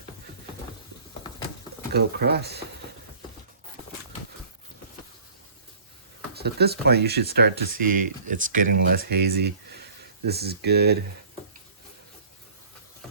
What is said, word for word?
go across. So at this point, you should start to see it's getting less hazy. This is good.